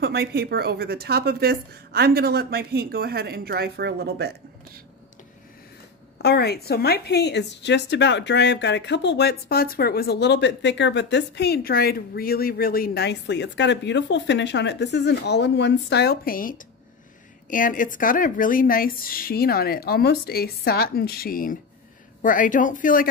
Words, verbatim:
Put my paper over the top of this. I'm going to let my paint go ahead and dry for a little bit. Alright, so my paint is just about dry. I've got a couple wet spots where it was a little bit thicker, but this paint dried really, really nicely. It's got a beautiful finish on it. This is an all-in-one style paint, and it's got a really nice sheen on it, almost a satin sheen, where I don't feel like